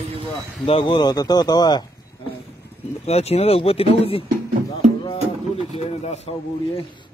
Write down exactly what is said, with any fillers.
Da gură, tău tău aia. Da cine da, uite tine uzi. Da, ora, tu le cine da sau gurie.